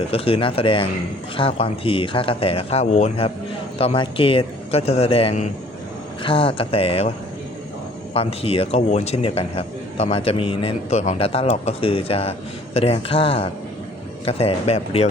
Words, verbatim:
ก็คือหน้าแสดงค่าความถี่ค่ากระแสและค่าโวลต์ครับต่อมาเกจก็จะแสดงค่ากระแสความถี่แล้วก็โวลต์เช่นเดียวกันครับต่อมาจะมีในตัวของ Data Log ก็คือจะแสดงค่ากระแสแบบเรียล